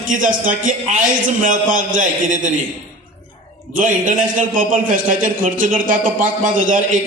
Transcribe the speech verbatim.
नक्कीच आसता की आयज मेळपाक जाय कितें तरी जो इंटरनॅशनल पर्पल फेस्टाचेर खर्च करता तो पांच पांच हजार एक